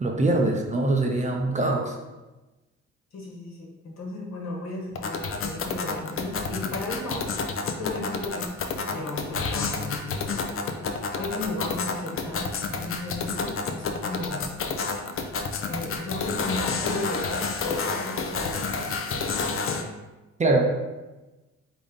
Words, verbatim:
lo pierdes, ¿no? Eso sería un caos. Sí, sí, sí, sí. Entonces, bueno, voy a, a, a ver qué puedo hacer. Y para eso estoy pensando que es lo, lo siguiente. Voy a mudar un par de cosas y de eso es como, eh, no sé cómo hacerlo llegar todo eso, ¿sabes? Claro.